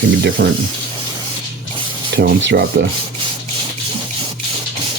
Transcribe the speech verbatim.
maybe different tones throughout the